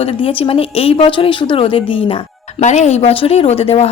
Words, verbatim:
রোদে দিয়েছি, মানে এই বছরই শুধু রোদে দিই না, মানে এই বছরই রোদে দেওয়া